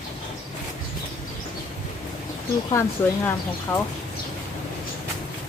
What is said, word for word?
ดูความสวยงามของเขา